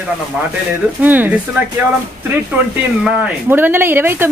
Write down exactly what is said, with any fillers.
మాటే లేదు. ఇది ఇస్తున్నా కేవలం త్రీ ట్వంటీ నైన్ మూడు వందల ఇరవై